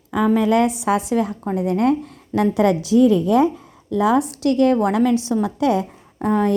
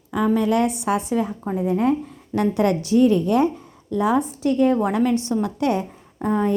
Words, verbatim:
ಆಮೇಲೆ ಸಾಸಿವೆ ಹಾಕ್ಕೊಂಡಿದ್ದೇನೆ. ನಂತರ ಜೀರಿಗೆ, ಲಾಸ್ಟಿಗೆ ಒಣಮೆಣಸು ಮತ್ತು